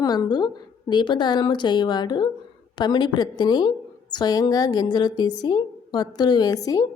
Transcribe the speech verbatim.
మందు దీపదానము చేయువాడు పమిడి ప్రత్తిని స్వయంగా గింజలు తీసి వత్తులు వేసి